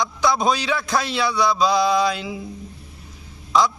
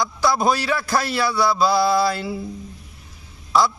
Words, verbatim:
আত্মা ভৈরা খাইয়া যাবাইন।